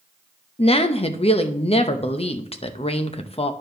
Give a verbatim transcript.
Nan had really never believed that rain could fall.